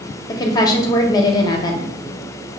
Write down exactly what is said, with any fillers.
The confessions were admitted in evidence.